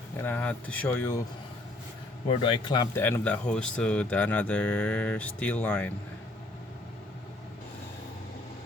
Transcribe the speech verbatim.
And I had to show you where do I clamp the end of that hose to the another steel line.